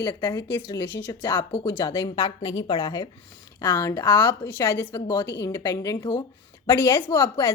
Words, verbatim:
लगता है कि इस रिलेशनशिप से आपको कुछ ज़्यादा इम्पैक्ट नहीं पड़ा है एंड आप शायद इस वक्त बहुत ही इंडिपेंडेंट हो, बट येस वो आपको